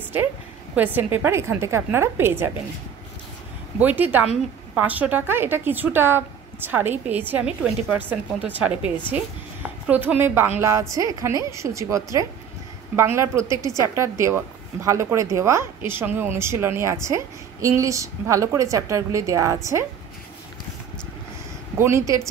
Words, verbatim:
টেস্টের question paper এখান থেকে আপনারা পেয়ে যাবেন। বইটির দাম পাঁচশো টাকা। এটা কিছুটা ছাড়েই পেয়েছি, আমি টোয়েন্টি পার্সেন্ট পর্যন্ত ছাড়ে পেয়েছি। প্রথমে বাংলা আছে এখানে সূচিপত্রে, বাংলার প্রত্যেকটি চ্যাপ্টার দেওয়া ভালো করে দেওয়া, এর সঙ্গে অনুশীলনী আছে। ইংলিশ ভালো করে চ্যাপ্টারগুলি দেওয়া আছে। গণিতের